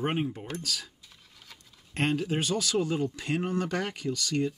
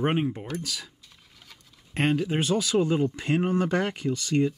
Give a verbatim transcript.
running boards. And there's also a little pin on the back. You'll see it